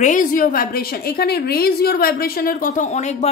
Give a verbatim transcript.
raise your vibration, এখানে raise your vibration এর কথা অনেকবার